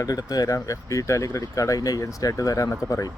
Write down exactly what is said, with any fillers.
Card എടുത്ത് തരാം, F D ഇട്ടാൽ ക്രെഡിറ്റ് കാർഡ് അതിന് എഗൻസ്റ്റ് ആയിട്ട് തരാം എന്നൊക്കെ പറയും.